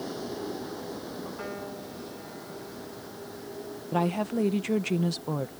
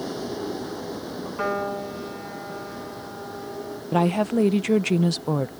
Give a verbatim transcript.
But I have Lady Georgina's order